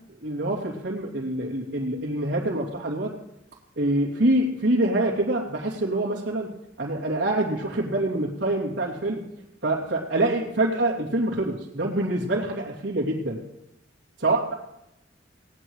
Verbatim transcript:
اللي هو في الفيلم النهايات المفتوحه دوت، في في نهايه كده بحس ان هو مثلا انا انا قاعد مش واخد بالي من التايم بتاع الفيلم، فالاقي فجاه الفيلم خلص. ده بالنسبه لي حاجه قفيله جدا، سواء